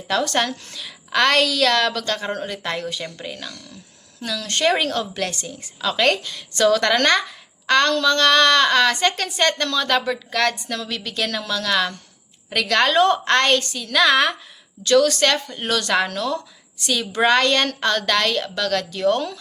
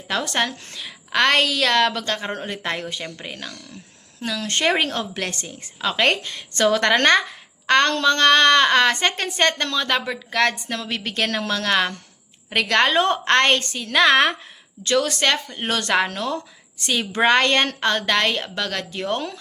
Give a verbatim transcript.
thousand, ay uh, magkakaroon ulit tayo syempre ng, ng sharing of blessings. Okay? So, tara na. Ang mga uh, second set ng mga Dabber Gods na mabibigyan ng mga regalo ay sina Joseph Lozano, si Brian Alday Bagadyong,